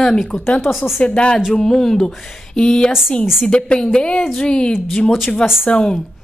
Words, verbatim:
dinâmico, tanto a sociedade, o mundo, e assim, se depender de, de motivação